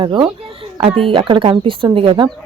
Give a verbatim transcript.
అది అక్కడ కనిపిస్తుంది కదా